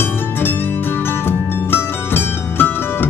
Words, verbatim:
(no speech)